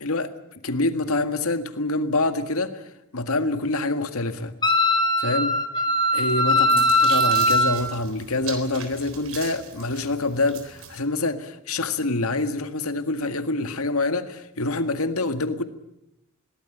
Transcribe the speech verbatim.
اللي هو كميه مطاعم مثلا تكون جنب بعض كده، مطاعم لكل حاجه مختلفه، فاهم؟ إيه، مطعم مطعم عن كذا ومطعم لكذا ومطعم لكذا، يكون ده ملوش علاقه بده. عشان مثلا الشخص اللي عايز يروح مثلا ياكل ياكل حاجه معينه، يروح المكان ده قدامه كل